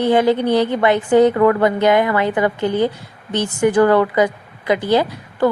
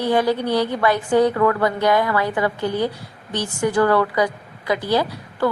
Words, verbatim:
है, लेकिन ये है कि बाइक से एक रोड बन गया है हमारी तरफ के लिए, बीच से जो रोड कटी है। तो